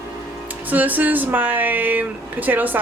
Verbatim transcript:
So this is my potato salad.